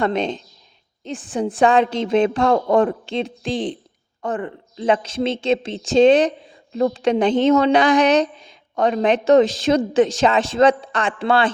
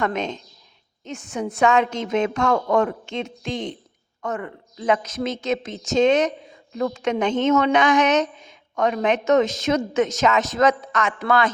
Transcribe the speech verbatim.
हमें इस संसार की वैभव और कीर्ति और लक्ष्मी के पीछे लुप्त नहीं होना है। और मैं तो शुद्ध शाश्वत आत्मा